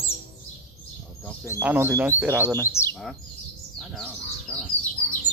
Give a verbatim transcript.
Ah, não, tem que dar uma esperada, né? Ah, ah não, tá lá.